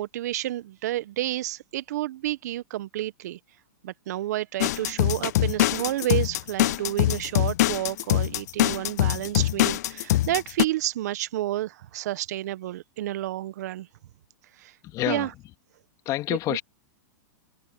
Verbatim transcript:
motivation da- days, it would be give completely. But now I try to show up in a small ways, like doing a short walk or eating one balanced meal. That feels much more sustainable in a long run. Yeah, Yeah, thank you you for